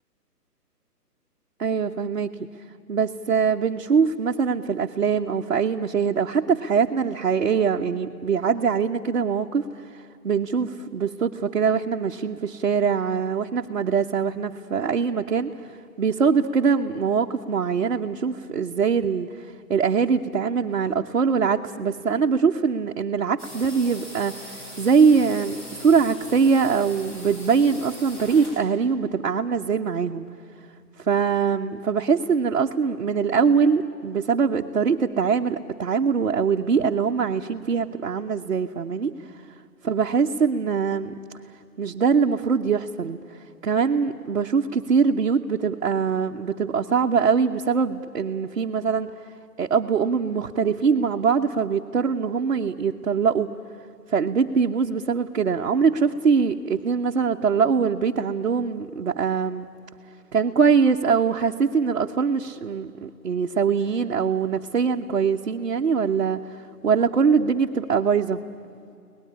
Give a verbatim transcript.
أيوه فاهماكِ، بس بنشوف مثلًا في الأفلام أو في أي مشاهد أو حتى في حياتنا الحقيقية، يعني بيعدّي علينا كده مواقف بنشوف بالصدفة كده وإحنا ماشيين في الشارع، وإحنا في مدرسة، وإحنا في أي مكان، بيصادف كده مواقف معيّنة بنشوف إزاي ال الأهالي بتتعامل مع الأطفال والعكس، بس أنا باشوف إن إن العكس ده بيبقى زي صورة عكسية أو بتبيّن أصلًا طريقة أهاليهم بتبقى عاملة إزاي معاهم. ف فباحس إن الأصل من الأول بسبب طريقة التعامل التعامل و أو البيئة اللي هم عايشين فيها بتبقى عاملة إزاي، فاهماني؟ فباحس إن مش ده اللي المفروض يحصل. كمان باشوف كتير بيوت بتبقى بتبقى صعبة أوي بسبب إن في مثلًا أب وأم مختلفين مع بعض، فبيضطروا إن هم ي يتطلقوا، فالبيت بيبوظ بسبب كده. عمرِك شُفتِ اتنين مثلًا اتطلقوا والبيت عندهم بقى كان كويس، أو حسيتِ إن الأطفال مش م يعني سويين أو نفسيًا كويسين يعني، والّا والّا كُلّ الدنيا بتبقى بايظة؟